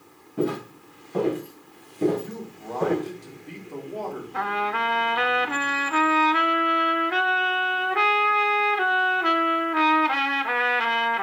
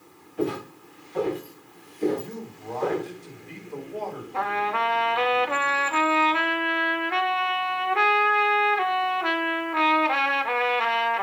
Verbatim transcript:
You grind it to beat the water.